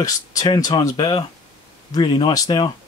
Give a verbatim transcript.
Looks ten times better. Really nice now.